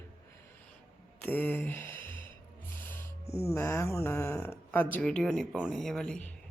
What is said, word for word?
ਤੇ ਮੈਂ ਹੁਣ ਅੱਜ ਵੀਡੀਓ ਨਹੀਂ ਪਾਉਣੀ ਇਹ ਵਾਲੀ।